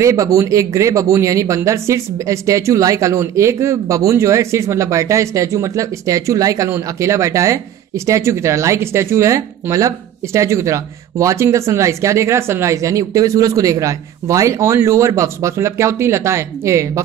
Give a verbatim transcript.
Grey बबून, एक grey बबून यानी बंदर, सिट्स स्टैचू लाइक अलोन, एक बबून जो है, सिट्स मतलब बैठा है, स्टैचू मतलब स्टैचू लाइक अलोन अकेला बैठा है, स्टैचू की तरह, लाइक स्टैचू है मतलब स्टैचू की तरह। वाचिंग द सनराइज, क्या देख रहा है, सनराइज यानी उगते हुए सूरज को देख रहा है। वाइल ऑन लोअर बफ्स, बफ्स मतलब क्या होती है, लता है, ए